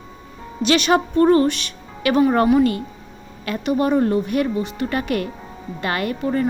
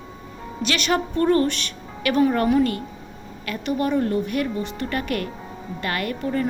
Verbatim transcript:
যেসব পুরুষ এবং রমণী এত বড় লোভের বস্তুটাকে দায়ে পড়ে